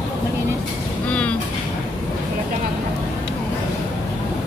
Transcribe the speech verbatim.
Makinis. Mm.